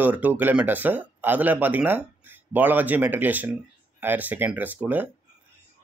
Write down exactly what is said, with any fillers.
ஒரு two kilometres. அதில் பார்த்திங்கன்னா Balaji matriculation higher secondary school,